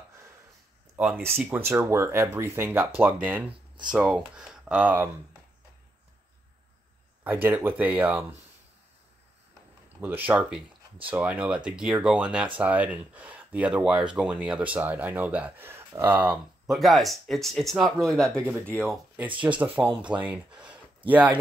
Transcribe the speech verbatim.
on the sequencer where everything got plugged in. So um, I did it with a um, with a Sharpie. So I know that the gear go on that side and the other wires go in the other side. I know that. Um, but guys, it's it's not really that big of a deal. It's just a foam plane. Yeah, I know.